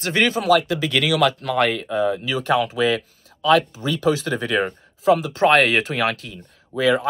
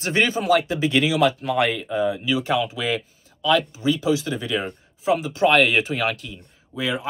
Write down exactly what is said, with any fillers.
It's a video from, like, the beginning of my, my uh, new account where I reposted a video from the prior year, twenty nineteen, where